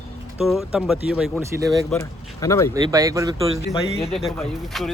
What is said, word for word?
तो तुम बताइए भाई कौन सी ले एक बार, है ना भाई? भाई एक बार विक्टोरिया भाई, ये देखो भाई विक्टोरिया